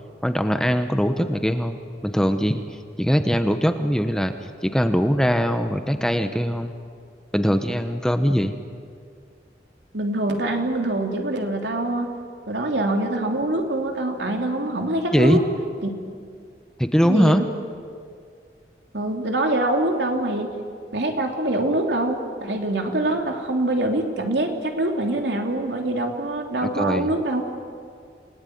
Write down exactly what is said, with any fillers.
Quan trọng là ăn có đủ chất này kia không? Bình thường chị chị có thấy chị ăn đủ chất không? Ví dụ như là chị có ăn đủ rau rồi trái cây này kia không? Bình thường chị ăn cơm với gì? Bình thường tao ăn bình thường, chỉ có điều là tao từ đó giờ hầu như tao không uống nước luôn á, tao tại tao không không thấy khát nước. Gì? thì, Thì cái luôn cái hả? gì ừ, từ đó giờ đâu uống nước đâu mày. Mày thấy tao có bao giờ uống nước đâu, tại từ nhỏ tới lớn tao không bao giờ biết cảm giác khát nước là như thế nào luôn, bởi vì đâu có đâu Trời có uống ơi, nước đâu.